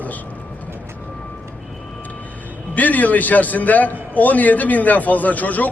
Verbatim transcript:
Bir yıl içerisinde on yedi binden fazla çocuk